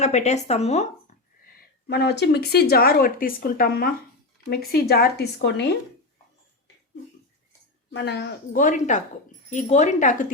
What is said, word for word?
పెట్టేస్తాము. మనం వచ్చి mixie jar ఒకటి తీసుకుంటామమ్మా. మిక్సీ జార్ తీసుకొని మన గోరింటాకు ఈ గోరింటాకు